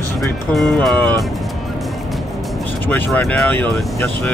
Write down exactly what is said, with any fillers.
This has been cool uh, situation right now. You know, that yesterday